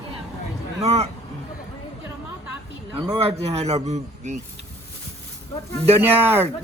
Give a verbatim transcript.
เนาะมันไม่ว่าจะให้เราเดี๋ยวนี้